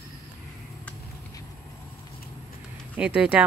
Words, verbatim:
এই তো এটা